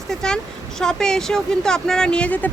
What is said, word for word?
চান শপে এসেও কিন্তু আপনারা নিয়ে যেতে